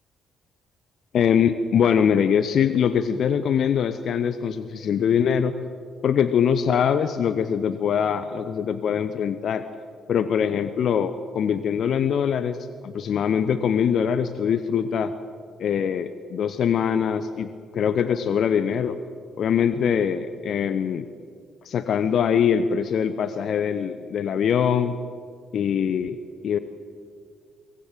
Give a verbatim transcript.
Em, bueno, mire, yo sí, lo que sí te recomiendo es que andes con suficiente dinero, porque tú no sabes lo que se te pueda, lo que se te pueda enfrentar. Pero, por ejemplo, convirtiéndolo en dólares, aproximadamente con mil dólares, tú disfrutas eh, dos semanas y creo que te sobra dinero. Obviamente, em, sacando ahí el precio del pasaje del, del avión y, y